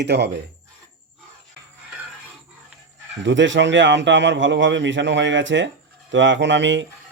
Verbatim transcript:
দিতে হবে। দুধের সঙ্গে আমটা আমার ভালোভাবে মিশানো হয়ে গেছে। তো এখন আমি